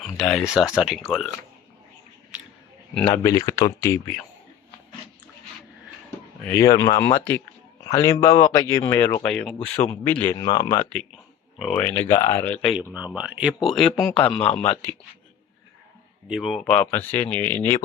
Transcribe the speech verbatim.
dahil sa Saringol. Nabili ko tong T V. Ayun, mga matik. Halimbawa kayo meron kayong gustong bilhin, mga matik. O ay nag-aaral kayo, mama. Ipo, ipong ka, mga matik. Hindi mo mapapansin. Yung